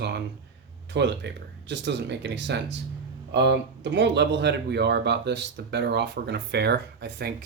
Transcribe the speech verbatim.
on toilet paper. It just doesn't make any sense. Um, the more level-headed we are about this, the better off we're going to fare. I think